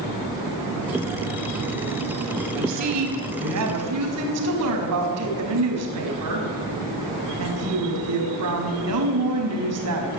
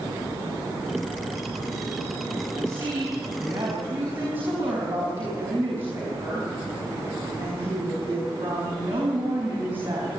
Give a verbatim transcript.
See, you have a few things to learn about taking a newspaper, and you will probably no more news that